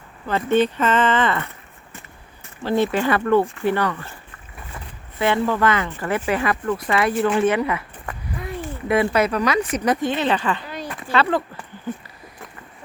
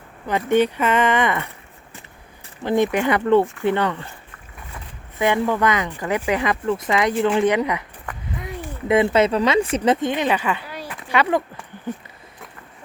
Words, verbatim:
สวัสดีค่ะวันนี้ไปรับลูกพี่น้องแฟนบ่ว่างก็เลยไปรับลูกซ้ายอยู่โรงเรียนค่ะเดินไปประมาณสิบนาทีนี่แหละค่ะครับลูก